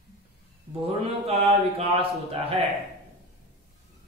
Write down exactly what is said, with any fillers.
भ्रूणों का विकास होता है।